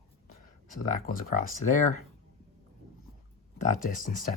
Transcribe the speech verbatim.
So that goes across to there. That distance